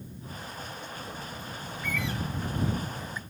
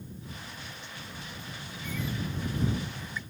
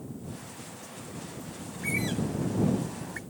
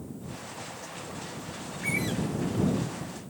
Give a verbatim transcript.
(no speech)